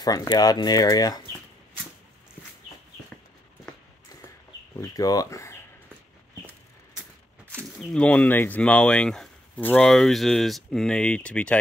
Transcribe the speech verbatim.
Front garden area. We've got lawn needs mowing. Roses need to be taken